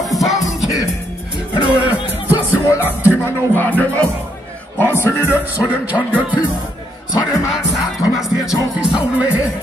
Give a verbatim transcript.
funky. Anyway, first of all, I'm team and no one them up. Also need them so them can get it. So them answer come and stage office down way.